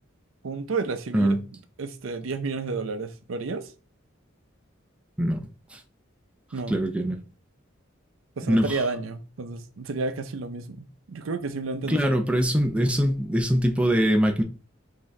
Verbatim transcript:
punto y recibir Mm, este, diez millones de dólares. ¿Lo harías? no, No, claro que no. pues se no No, haría daño. Entonces sería casi lo mismo. Yo creo que simplemente no sé. claro, pero es un, es un, es un tipo de magnitud